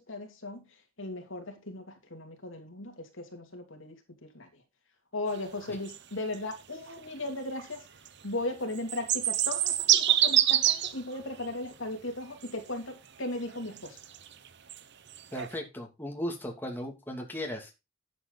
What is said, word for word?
ustedes son el mejor destino gastronómico del mundo. Es que eso no se lo puede discutir nadie. Oye, José Luis, de verdad, un millón de gracias. Voy a poner en práctica todos esos trucos que me estás dando y voy a preparar el espagueti rojo y te cuento qué me dijo mi esposo. Perfecto, un gusto, cuando, cuando quieras.